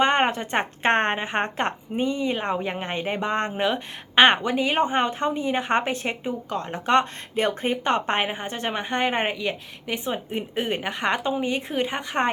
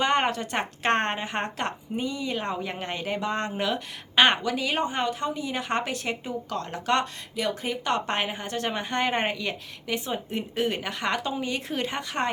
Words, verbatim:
ว่าเราจะจัดการนะคะกับหนี้เรายังไงได้บ้างเนอะอ่ะวันนี้ลองเอาเท่านี้นะคะไปเช็คดูก่อนแล้วก็เดี๋ยวคลิปต่อไปนะคะจะจะมาให้รายละเอียดในส่วนอื่นๆนะคะตรงนี้คือถ้าใคร